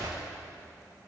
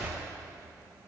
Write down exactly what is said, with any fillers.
(no speech)